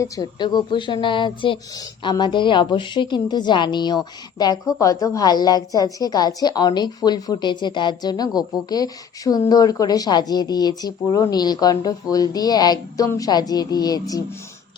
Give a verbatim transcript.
ছোট্ট গোপু সোনা আছে আমাদের অবশ্যই কিন্তু জানিও। দেখো কত ভাল লাগছে, আজকে গাছে অনেক ফুল ফুটেছে, তার জন্য গোপুকে সুন্দর করে সাজিয়ে দিয়েছি, পুরো নীলকণ্ঠ ফুল দিয়ে একদম সাজিয়ে দিয়েছি।